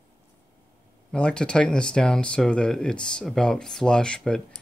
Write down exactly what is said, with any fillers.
I like to tighten this down so that it's about flush, but